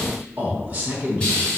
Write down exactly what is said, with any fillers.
on the second.